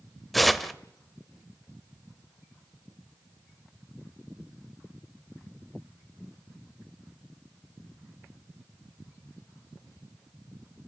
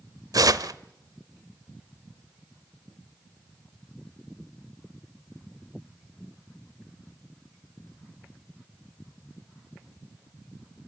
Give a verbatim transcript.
(no speech)